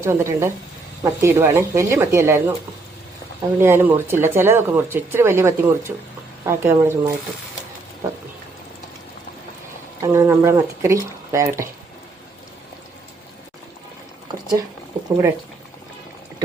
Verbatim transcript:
വന്നിട്ടുണ്ട്. മത്തി ഇടുവാണ്. വലിയ മത്തിയല്ലായിരുന്നു, അതുകൊണ്ട് ഞാൻ മുറിച്ചില്ല. ചിലതൊക്കെ മുറിച്ചു, ഇച്ചിരി വലിയ മത്തി മുറിച്ചു, ബാക്കി നമ്മൾ ചുമ്മാ ഇട്ടു. അപ്പം അങ്ങനെ നമ്മുടെ മത്തിക്കറി വേകട്ടെ. കുറച്ച് ഉപ്പും കൂടെ